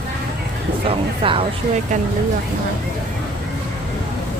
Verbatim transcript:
สองสาวช่วยกันเลือกนะคะ